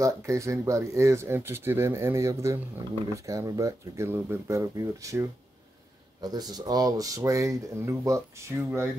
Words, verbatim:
in case anybody is interested in any of them. I'll move this camera back to get a little bit better view of the shoe. Now this is all a suede and nubuck shoe right here.